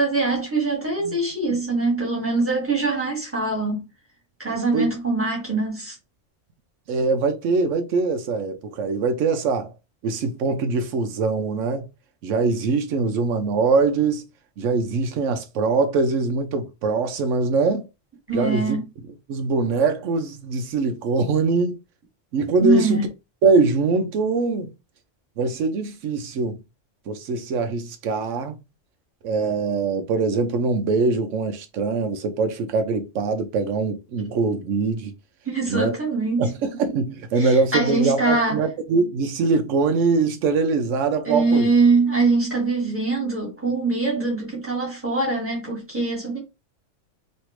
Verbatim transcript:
Asiáticos já até existe isso, né? Pelo menos é o que os jornais falam. Pois Casamento com máquinas. é, vai ter, vai ter essa época aí, vai ter essa, esse ponto de fusão, né? Já existem os humanoides, já existem as próteses muito próximas, né? Já É, existem os bonecos de silicone, e quando isso tudo é. estiver junto, vai ser difícil você se arriscar. É, por exemplo, num beijo com uma estranha, você pode ficar gripado, pegar um, um Covid, né? Exatamente. É melhor você A gente comprar uma está boneca de, de silicone esterilizada com álcool gel. a gente está vivendo com medo do que está lá fora, né? Porque é sobre